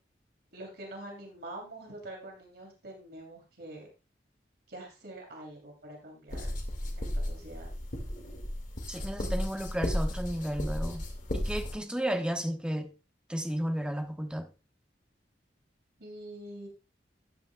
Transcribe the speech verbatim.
Los que nos animamos a tratar con niños tenemos que, que hacer algo para cambiar esta sociedad. Sí, necesitan involucrarse a otro nivel luego. ¿Y qué, qué estudiarías si es que decidís volver a la facultad? Y